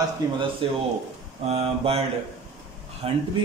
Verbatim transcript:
की मदद से वो बर्ड हंट भी